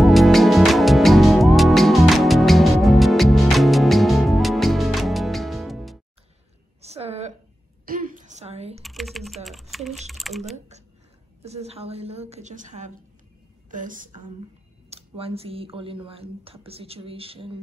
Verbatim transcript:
So, sorry, this is the finished look. This is how I look. I just have this um onesie all-in-one type of situation.